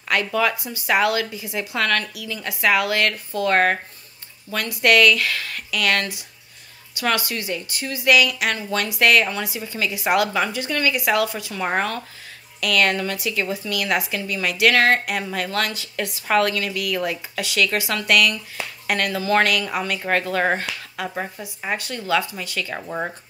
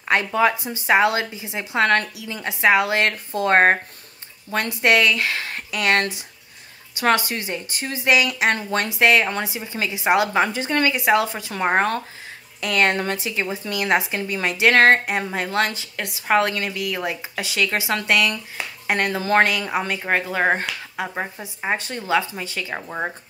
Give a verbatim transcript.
I bought some salad because I plan on eating a salad for Wednesday and tomorrow's Tuesday. Tuesday and Wednesday, I want to see if I can make a salad, but I'm just going to make a salad for tomorrow, and I'm going to take it with me, and that's going to be my dinner, and my lunch is probably going to be like a shake or something, and in the morning, I'll make a regular uh, breakfast. I actually left my shake at work,